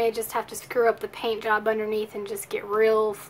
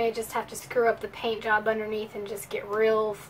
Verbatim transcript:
I just have to screw up the paint job underneath and just get real